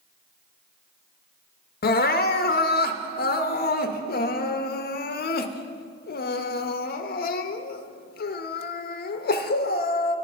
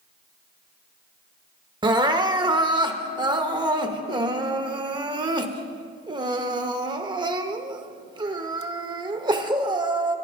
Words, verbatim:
(no speech)